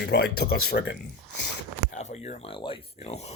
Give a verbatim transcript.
It probably took us frickin' half a year of my life, you know.